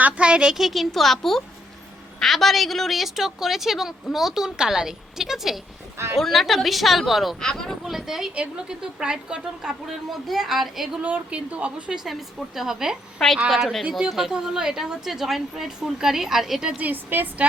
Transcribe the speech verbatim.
মাথায় রেখে কিন্তু আপু আবার এগুলো রিস্টক করেছে এবং নতুন কালারে, ঠিক আছে। ওড়নাটা বিশাল বড়। আবারও বলে দেই, এগুলো কিন্তু প্রাইড কটন কাপড়ের মধ্যে, আর এগুলোর কিন্তু অবশ্যই সেমিস পড়তে হবে প্রাইড কটনের মধ্যে। দ্বিতীয় কথা হলো এটা হচ্ছে জয়েন্ট প্রাইড ফুলকারি, আর এটা যে স্পেসটা